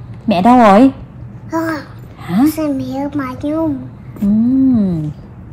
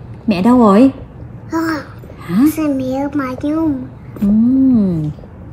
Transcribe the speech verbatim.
Mẹ đâu rồi? À, hả? Sao mẹ ở mà Nhung? Ừ.